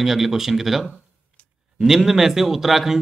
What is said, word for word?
अगले क्वेश्चन की तरफ। निम्न में से उत्तराखंड